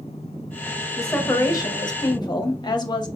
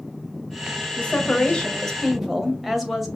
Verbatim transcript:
The separation was painful, as was